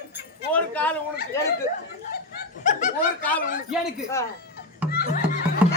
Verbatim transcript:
ஒரு கால் உனக்கு எனக்கு ஒரு கால் உனக்கு எனக்கு